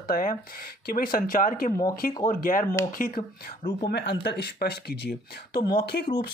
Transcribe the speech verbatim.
है कि भाई संचार के मौखिक और गैर मौखिक रूपों में अंतर स्पष्ट कीजिए। तो मौखिक रूप